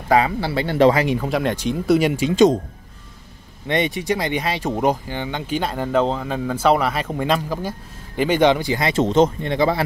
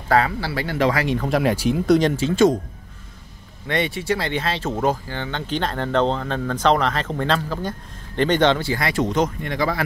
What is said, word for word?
tám, lăn bánh lần đầu hai nghìn không trăm lẻ chín, tư nhân chính chủ. Đây chiếc này thì hai chủ rồi, đăng ký lại lần đầu lần lần sau là hai không một năm các bác nhé. Đến bây giờ nó chỉ hai chủ thôi, nên là các bác ăn